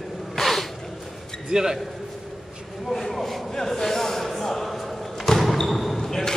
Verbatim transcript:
Direct.